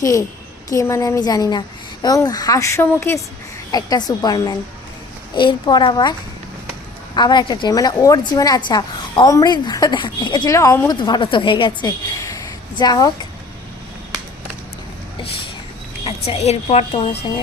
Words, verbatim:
কে কে মানে আমি জানি না, এবং হাস্যমুখী একটা সুপারম্যান। এরপর আবার আবার একটা ট্রেন, মানে ওর জীবনে আচ্ছা অমৃত ভারত দেখা গেছিলো, অমৃত ভারত হয়ে গেছে, যা হোক। আচ্ছা এরপর তোমার সঙ্গে